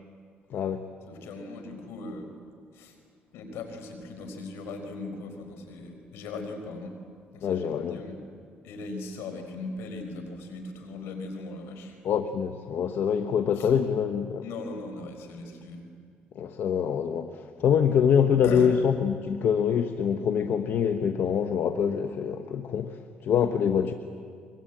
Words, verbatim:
Ah ouais. Sauf qu'à un moment, du coup, euh, on tape, je sais plus, dans ses uraniums ou quoi, enfin dans ses géraniums, pardon. Dans Ouais, ses j'ai regardé. géraniums. Et là, il sort avec une pelle et il nous a poursuivis tout au long de la maison, oh la vache. Oh punaise. Ouais, ça va, il courait pas très vite, j'imagine. Non, non, non, on a réussi à l'esquiver. Ouais, ça va, heureusement. Enfin, moi, une connerie un peu d'adolescent, une petite connerie, c'était mon premier camping avec mes parents, je me rappelle, j'avais fait un peu le con. Tu vois, un peu les voitures.